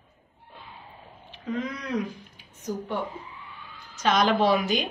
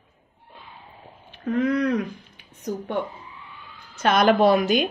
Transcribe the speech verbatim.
Super, చాలా బాగుంది.